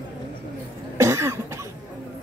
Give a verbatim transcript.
(no speech)